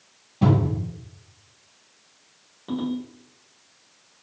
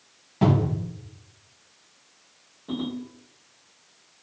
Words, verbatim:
(no speech)